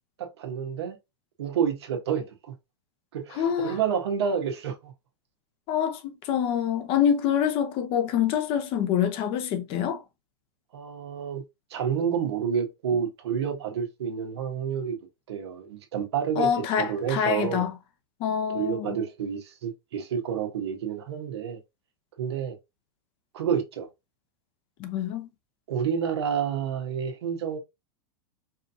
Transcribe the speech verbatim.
딱 봤는데 우버 이츠가 떠 있는 거야. 그 얼마나 황당하겠어. 아 진짜. 아니 그래서 그거 경찰서였으면 뭐래요? 잡을 수 있대요? 아 잡는 건 모르겠고 돌려받을 수 있는 확률이 높대요. 일단 빠르게 어 다 대처를 해서 다행이다. 어. 돌려받을 수 있을 있을 거라고 얘기는 하는데 근데 그거 있죠. 뭐요? 우리나라의 행정